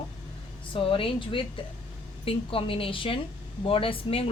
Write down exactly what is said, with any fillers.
So orange with pink combination. பார்டர்ஸ்மே